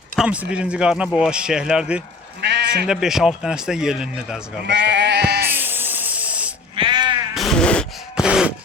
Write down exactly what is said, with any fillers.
Hamısı birinci qarına boğaz çiçəklərdir. İçində beş altı dənəsi də yelinlidir əziz qardaşlar.